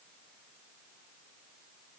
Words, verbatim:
(no speech)